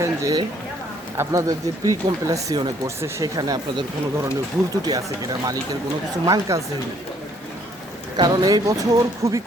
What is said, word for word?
যে আপনাদের যে প্রি কম্পিলেশনে করছে সেখানে আপনাদের কোনো ধরনের ভুল ত্রুটি আছে কিনা, মালিকের কোনো কিছু মাঙ্কা আছে, কারণ এই বছর খুবই